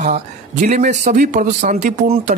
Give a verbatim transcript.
जिले में सभी पर्व शांतिपूर्ण